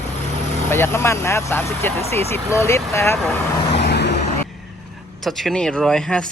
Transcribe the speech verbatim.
ประหยัดน้ำมันนะครับ สามสิบเจ็ดถึงสี่สิบ โลลิตรนะครับผมทัชนี่หนึ่งร้อยห้าสิบ